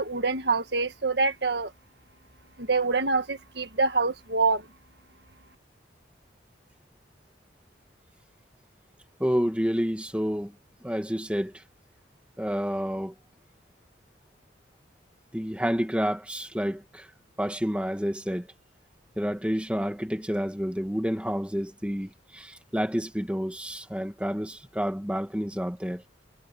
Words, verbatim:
wooden houses so that uh, the wooden houses keep the house warm. Oh, really? So, as you said, uh, the handicrafts like Pashima, as I said, there are traditional architecture as well. The wooden houses, the lattice windows, and carved, carved balconies are there.